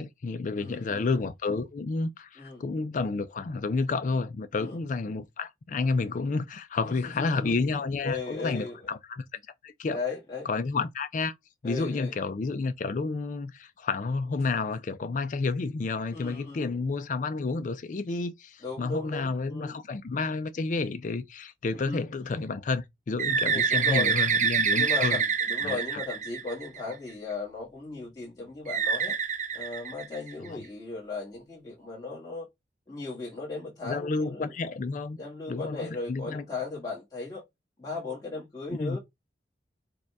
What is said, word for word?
Thì bởi vì hiện giờ lương Ừm. của tớ cũng Ừm. cũng tầm được khoảng giống như cậu thôi, mà tớ Ừm. cũng dành được một khoản anh em mình cũng hợp lý khá là hợp ý với nhau nha, Ừ, cũng dành được khoảng ừ. tầm hai mươi phần trăm tiết kiệm. Đấy, đấy. Có những cái khoản khác nhá, ví dụ Ừ, như là, ừ. kiểu ví dụ như là, kiểu, lúc khoảng hôm hôm nào, kiểu, có mang trái hiếu hỉ nhiều này thì mấy Ừm, cái ừm. tiền mua sắm ăn uống của tớ sẽ ít đi, mà Đúng, hôm đúng, đúng, nào ấy mà ừm. không phải mang mang trái hiếu hỉ thì thì tớ thể tự thưởng cho bản thân, ví dụ như, kiểu, đi xem Đúng phim rồi. thôi, hoặc đi ăn uống Nhưng mà thôi. thậm đúng Đấy, rồi, nhưng mà thậm chí có những tháng thì, à, nó cũng nhiều tiền giống như bạn nói á, ờ, ma chay hiếu Ừm. hỉ rồi là những cái việc mà nó nó nhiều việc nó đến một Giao tháng, lưu quan ừ, hệ, đúng không? giao lưu Đúng quan rồi, có hệ, thể rồi liên có quan những đến tháng thì bạn thấy đó, ba bốn cái đám cưới Ừm. nữa.